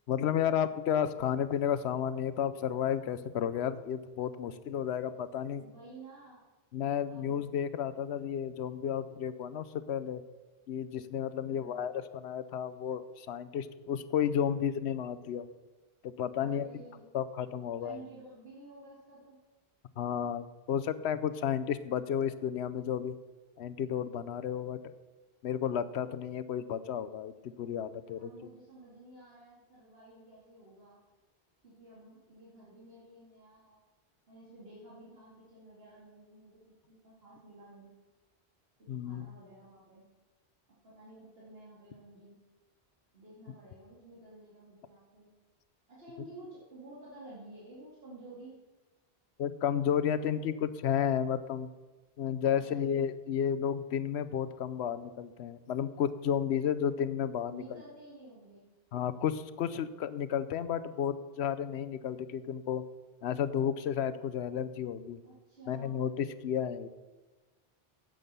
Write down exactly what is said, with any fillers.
मतलब यार आपके पास खाने पीने का सामान नहीं है तो आप सरवाइव कैसे करोगे यार, ये तो बहुत मुश्किल हो जाएगा, पता नहीं। मैं न्यूज़ देख रहा था तब, ये जोम्बी आउटब्रेक हुआ ना उससे पहले, कि जिसने मतलब ये वायरस बनाया था वो साइंटिस्ट, उसको ही जोम्बीज ने मार दिया। तो पता नहीं है कि कब खत्म होगा। हाँ, हो सकता है कुछ साइंटिस्ट बचे हो इस दुनिया में जो भी एंटीडोट बना रहे हो, बट मेरे को लगता तो नहीं है कोई बचा होगा, इतनी बुरी हालत हो रही थी। हम्म। ये कमजोरियां तो इनकी कुछ हैं, मतलब जैसे ये ये लोग दिन में बहुत कम बाहर निकलते हैं, मतलब कुछ zombies है जो दिन में बाहर निकलते हैं। हाँ, कुछ कुछ क- निकलते हैं बट बहुत सारे नहीं निकलते, क्योंकि उनको ऐसा धूप से शायद कुछ एलर्जी होगी। मैंने नोटिस किया है।